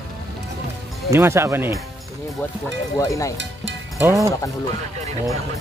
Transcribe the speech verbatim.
Ini masak apa nih? Ini buat buah inai. Oh. Makan hulu. Oh.